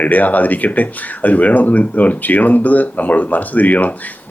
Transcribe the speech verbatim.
ഇടയാകാതിരിക്കട്ടെ. അത് വേണം ചെയ്യണമെന്നത് നമ്മൾ മനസ്സ് തിരിയണം.